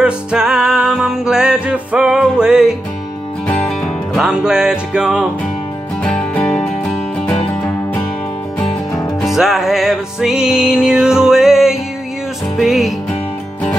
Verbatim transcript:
First time I'm glad you're far away. Well, I'm glad you're gone, 'cause I haven't seen you the way you used to be.